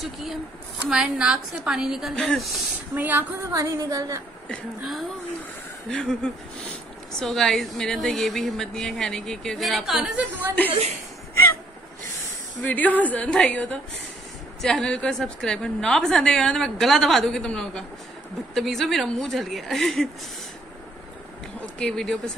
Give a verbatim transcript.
चुकी है, हमारे नाक से पानी निकल रहा है, मेरी आंखों से पानी निकल रहा है। सो so गाइस, मेरे अंदर ये भी हिम्मत नहीं है कहने की कि अगर आपको कानों से धुआं निकल वीडियो पसंद आई हो तो चैनल को सब्सक्राइब कर, ना पसंद आई हो ना तो मैं गला दबा दूंगी तुम लोगों का। बदतमीजों, मेरा मुंह जल गया। ओके, वीडियो पसंद